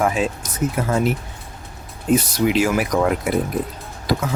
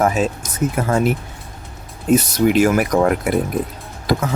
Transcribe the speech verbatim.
है इसकी कहानी इस वीडियो में कवर करेंगे। तो कहानी